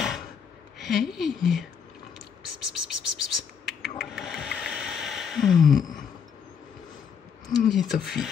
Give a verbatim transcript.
Hey. Psst, psst, psst, psst, psst. Hm. Die Sophie.